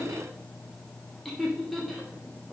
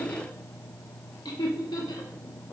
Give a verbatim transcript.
(no speech)